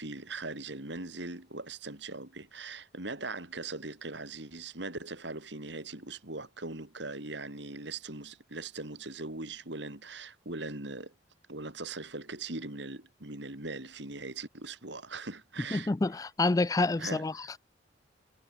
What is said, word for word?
في خارج المنزل وأستمتع به. ماذا عنك صديقي العزيز؟ ماذا تفعل في نهاية الأسبوع كونك يعني لست مس- لست متزوج ولن ولن ولن تصرف الكثير من ال- من المال في نهاية الأسبوع؟ عندك حق بصراحة.